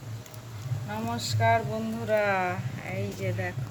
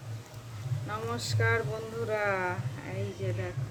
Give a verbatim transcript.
নমস্কার বন্ধুরা, এই যে দেখো